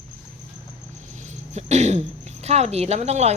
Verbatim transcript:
ข้าวดีดแล้วมันต้องลอย